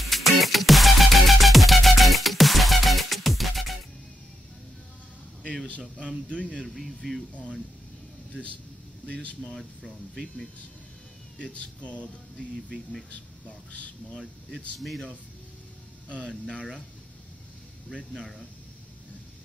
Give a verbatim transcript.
Hey, what's up? I'm doing a review on this latest mod from VapeMix. It's called the VapeMix Box mod. It's made of uh, Nara, red Nara,